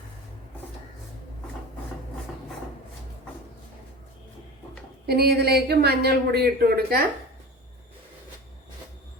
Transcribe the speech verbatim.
ഇനി ഇതിലേക്ക് മഞ്ഞൾപ്പൊടി ഇട്ട് കൊടുക്കാം.